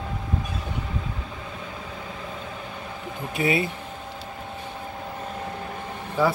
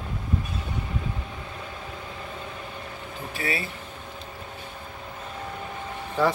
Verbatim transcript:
Ok.